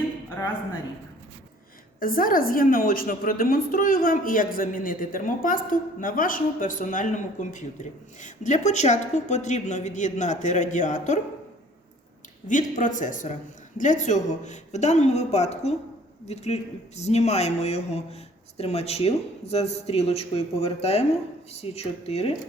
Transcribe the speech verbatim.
раз на рік. Зараз я наочно продемонструю вам, як замінити термопасту на вашому персональному комп'ютері. Для початку потрібно від'єднати радіатор від процесора. Для цього в даному випадку знімаємо його з тримачів, за стрілочкою повертаємо всі чотири